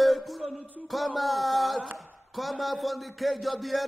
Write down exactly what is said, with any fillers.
Come out. Come out from the cage of the enemy.